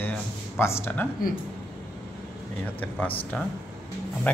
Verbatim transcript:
পাঁচটা না এই হাতে পাঁচটা আমরা